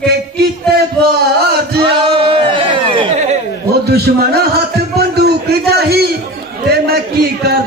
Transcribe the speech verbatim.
के किते बाज ओ दुश्मन हाथ बंदूक जाही ते मैं की कर